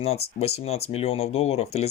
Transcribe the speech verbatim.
восемнадцать миллионов долларов.